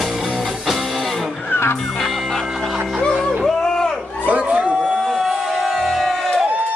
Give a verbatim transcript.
Thank you.